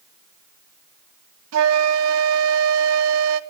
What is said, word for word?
(no speech)